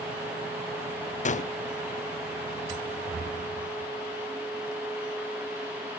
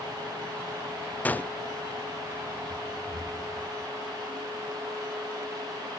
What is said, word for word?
(no speech)